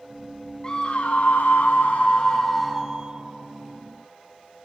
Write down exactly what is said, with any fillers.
(no speech)